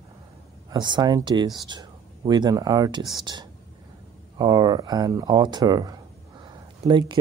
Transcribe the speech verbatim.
A scientist with an artist or an author, like